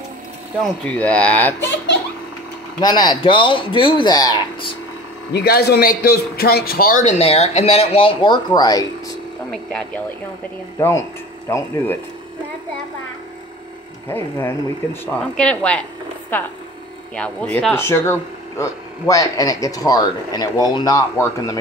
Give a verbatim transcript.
Don't do that. Nana, don't do that. You guys will make those trunks hard in there, and then it won't work right. Don't make Dad yell at you on video. Don't. Don't do it. Okay, then we can stop. Don't get it wet. Stop. Yeah, we'll you stop. Get the sugar uh, wet, and it gets hard, and it will not work in the machine.